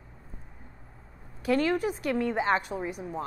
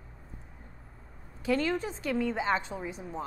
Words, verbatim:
Can you just give me the actual reason why?